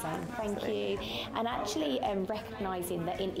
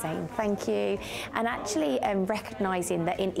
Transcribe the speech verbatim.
Thank you. And actually um, recognising that in